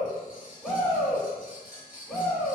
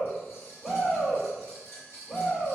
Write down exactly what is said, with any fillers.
(no speech)